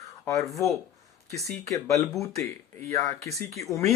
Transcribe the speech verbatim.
और वो किसी के बलबूते या किसी की उम्मीद